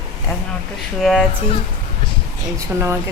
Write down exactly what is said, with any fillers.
এখন একটু শুয়ে আছি, এই সোনামাকে